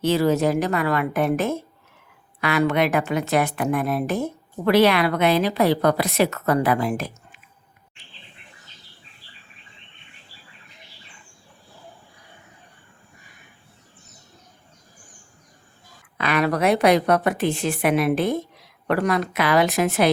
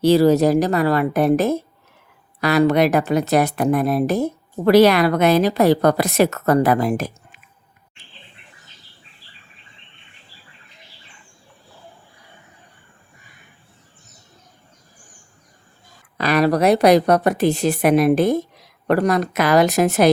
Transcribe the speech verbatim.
ఈరోజు అండి మన వంట అండి ఆనపకాయ డప్పలు చేస్తున్నానండి. ఇప్పుడు ఈ ఆనపకాయని పై పొప్పర చెక్కుకుందామండి. ఆనపకాయ పై పొప్పర తీసేస్తానండి. ఇప్పుడు మనకు కావాల్సిన సైజు